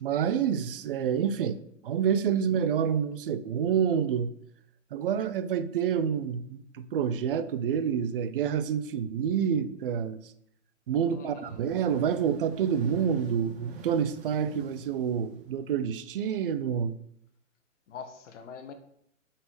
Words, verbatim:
Mas, é, enfim, vamos ver se eles melhoram no segundo. Agora é, vai ter um, um projeto deles, é, Guerras Infinitas, Mundo Paralelo, vai voltar todo mundo. O Tony Stark vai ser o Doutor Destino. Nossa, cara, mas, mas